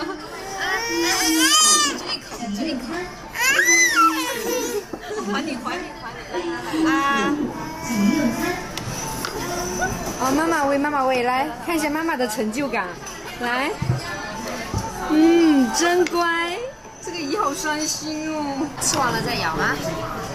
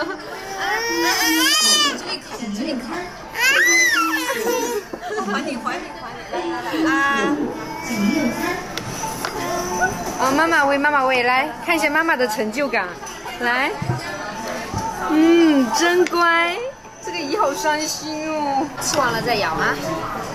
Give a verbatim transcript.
这里口，这里口。还你，还你，还你，来来来啊！哦，妈妈喂，妈妈喂，来看一下妈妈的成就感，来。嗯，真乖。这个姨好伤心哦。吃完了再咬啊。